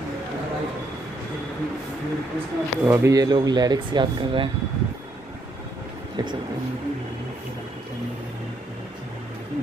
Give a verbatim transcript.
तो अभी ये लोग लिरिक्स याद कर रहे हैं, देख सकते हैं।